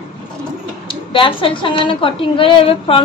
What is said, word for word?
back side संगे cutting करे front